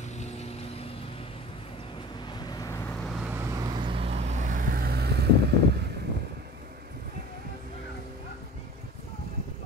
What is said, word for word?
(no speech)